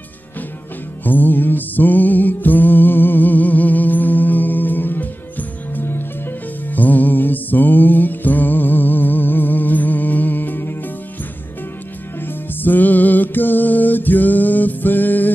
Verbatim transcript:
En son temps, en son temps, ce que Dieu fait.